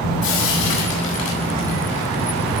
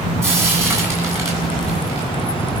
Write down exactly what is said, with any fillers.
(no speech)